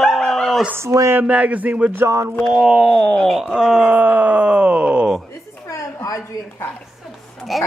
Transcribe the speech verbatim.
Oh, Slam Magazine with John Wall. Oh. This is from Audrey and Kai.